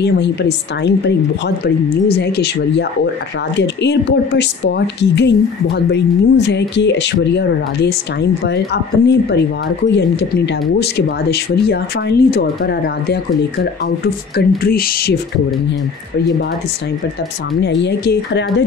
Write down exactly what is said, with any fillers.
वहीं पर इस टाइम पर एक बहुत बड़ी न्यूज है कि ऐश्वर्या और आराध्या एयरपोर्ट पर स्पॉट की गई। बहुत बड़ी न्यूज है कि ऐश्वर्या और आराध्या इस टाइम पर अपने परिवार को यानी कि अपनी डाइवोर्स के बाद ऐश्वर्या फाइनली तौर पर आराध्या को लेकर आउट ऑफ कंट्री शिफ्ट हो रही हैं। और ये बात इस टाइम पर तब सामने आई है कि आराध्या